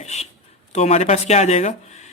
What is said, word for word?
dash, तो हमारे पास क्या आ जाएगा,